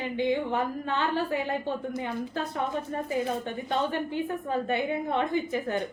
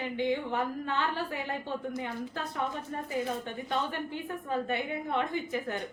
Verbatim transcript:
అండి వన్ అవర్లో సేల్ అయిపోతుంది. అంత స్టాక్ వచ్చినా సేల్ అవుతుంది. థౌజండ్ పీసెస్ వాళ్ళు ధైర్యంగా ఆర్డర్ ఇచ్చేసారు.